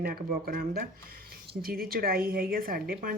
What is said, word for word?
ਨਕ ਬੋਕਰਾਮ ਦਾ, ਜਿਹਦੀ ਚੌੜਾਈ ਹੈਗੀ ਸਾਢੇ ਪੰਜ